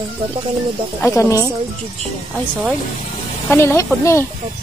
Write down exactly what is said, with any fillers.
Papa kanimod ako. Ay, kani? Sword jud siya. Ay, sword? Kanilahi po ni.